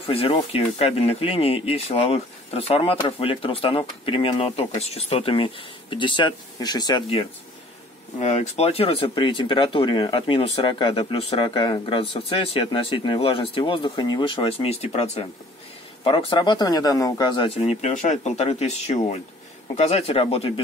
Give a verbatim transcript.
фазировки кабельных линий и силовых трансформаторов в электроустановках переменного тока с частотами пятьдесят и шестьдесят герц. Эксплуатируется при температуре от минус сорока до плюс сорока градусов Цельсия и относительной влажности воздуха не выше восьмидесяти процентов. Порог срабатывания данного указателя не превышает полторы тысячи вольт. Указатель работает без